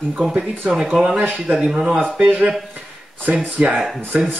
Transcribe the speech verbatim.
in competizione con la nascita di una nuova specie senziente